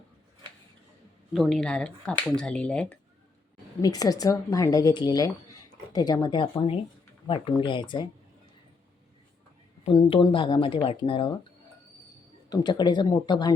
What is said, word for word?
दोन्ही नारळ कापून झालेले आहेत. मिक्सरचं भांडं घेतलेलं आहे, त्याच्यामध्ये आपण हे वाटून घ्यायचं आहे. आपण दोन भागामध्ये वाटणार आहोत. तुमच्याकडे जर मोठं भांडं